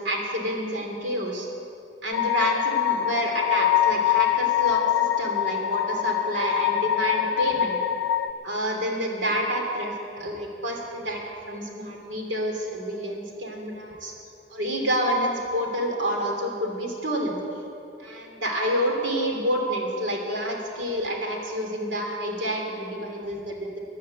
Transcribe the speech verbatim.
accidents and chaos. And the ransomware attacks, like hackers lock system like water supply and demand payment. Uh, then the data theft, uh, like personal data from smart meters, surveillance cameras, or e-governance portal, or also could be stolen. And the IoT botnets, like large-scale attacks using the hijacked devices, that is the